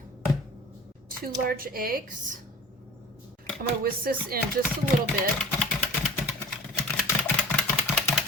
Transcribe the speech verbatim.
Two large eggs. I'm going to whisk this in just a little bit.